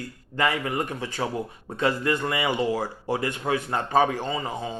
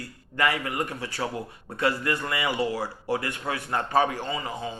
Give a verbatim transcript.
not even looking for trouble because this landlord or this person that probably own the home